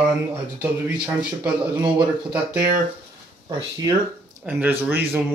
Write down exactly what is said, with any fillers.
on uh, the W W E Championship belt. I don't know whether to put that there or here, and there's a reason